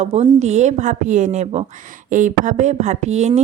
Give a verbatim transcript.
লবণ দিয়ে ভাপিয়ে নেব। এইভাবে ভাপিয়ে নিয়ে